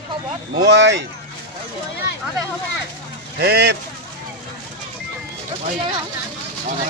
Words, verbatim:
mười hiệp